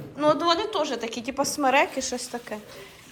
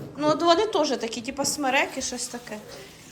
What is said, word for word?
Ну, от вони теж такі, типу смереки, щось таке.